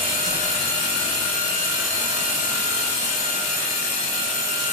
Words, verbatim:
(no speech)